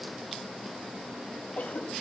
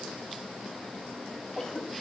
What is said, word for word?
(no speech)